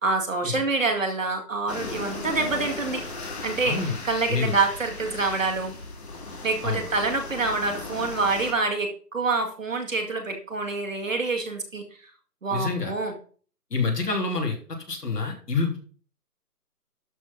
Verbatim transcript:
ఆ సోషల్ మీడియాల వల్ల ఆరోగ్యం అంతా దెబ్బతింటుంది. అంటే అవును. కళ్ళ కింద మీరు డార్క్ సర్కిల్స్ రావడాలు, లేకపోతే అవును. తలనొప్పి రావడాలు, ఫోను వాడి, వాడి ఎక్కువ ఫోను చేతిలో పెట్టుకొని రేడియేషన్స్‌కి నిజంగా. వామ్మో! ఈ మధ్య కాలంలో మనం ఎక్కడ చూస్తున్నా ఇవి